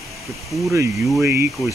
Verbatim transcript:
कि पूरे यूएई को